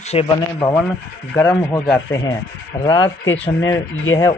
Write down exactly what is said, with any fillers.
से बने भवन गर्म हो जाते हैं। रात के समय यह